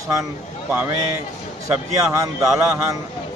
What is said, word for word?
ਹਨ, ਭਾਵੇਂ ਸਬਜ਼ੀਆਂ ਹਨ, ਦਾਲਾਂ ਹਨ,